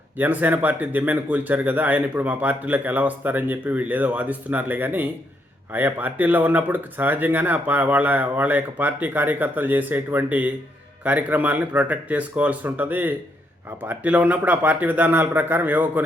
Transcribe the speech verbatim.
Janasena party దిమ్మెను కూల్చారు కదా, ఆయన ఇప్పుడు మా పార్టీలోకి ఎలా వస్తారని చెప్పి వీళ్ళు ఏదో వాదిస్తున్నారులే. కానీ ఆయా పార్టీల్లో ఉన్నప్పుడు సహజంగానే ఆ పా వాళ్ళ వాళ్ళ యొక్క పార్టీ కార్యకర్తలు చేసేటువంటి కార్యక్రమాలని ప్రొటెక్ట్ చేసుకోవాల్సి ఉంటుంది. ఆ పార్టీలో ఉన్నప్పుడు ఆ పార్టీ విధానాల ప్రకారం ఏవో కొన్ని